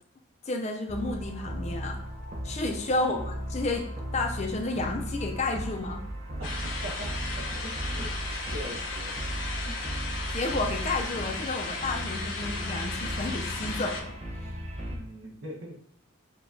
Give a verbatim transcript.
建在这个墓地旁边啊，是需要我们这些大学生的阳气给盖住吗？结果给盖住了，现在我们大学生的阳气全给吸走。